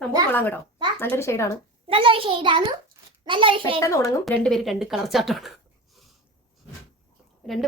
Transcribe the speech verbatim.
സംഭവം കൊള്ളാം കേട്ടോ. നല്ലൊരു ഷെയ്ഡാണ്, നല്ലൊരു ഷെയ്ഡാണ്, നല്ലൊരു ഷെയ്ഡ്. പെട്ടെന്ന് ഉണങ്ങും. രണ്ടുപേരും രണ്ട് കളർ ചാർട്ടാണ്. രണ്ട്